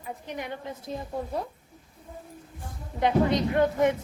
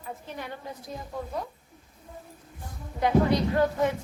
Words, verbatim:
আজকে ন্যানোপ্লাস্টিয়া করব। দেখো রিগ্রোথ হয়েছে।